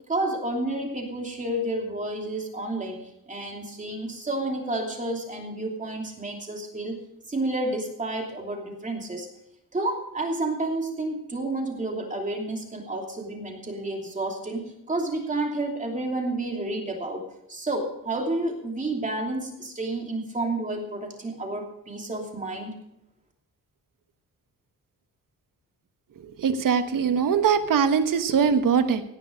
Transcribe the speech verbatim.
Because ordinary people share their voices online, and seeing so many cultures and viewpoints makes us feel similar despite our differences. Though I sometimes think too much global awareness can also be mentally exhausting because we can't help everyone we read about. So, how do you, we balance staying informed while protecting our peace of mind? Exactly, you know, that balance is so important.